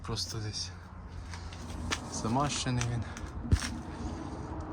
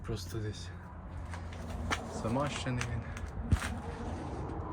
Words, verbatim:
Просто десь замащений він.